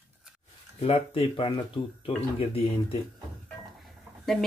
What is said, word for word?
latte e panna tutto, ingredienti.